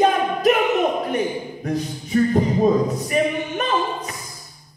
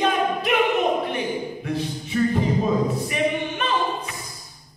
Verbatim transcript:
Il y a deux mots-clés. There's two key words. C'est mouth